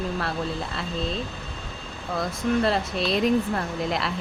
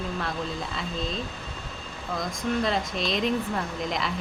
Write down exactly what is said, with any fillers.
मी मागवलेलं आहे. सुंदर असे इयरिंग्स मागवलेले आहेत.